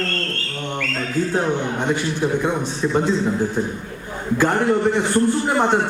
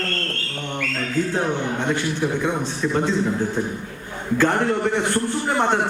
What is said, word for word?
Geetha elections ಬೇಕಾದ್ರೆ ಒಂದ್ಸತಿ ಬಂದಿದ್ದೆ ನಮ್ಮ ಜೊತೆಲಿ ಗಾಡಿಲಿ ಹೋಗ್ಬೇಕಾದ್ರೆ ಸುಮ್ ಸುಮ್ಮನೆ ಮಾತಾಡ್ತಾರೆ.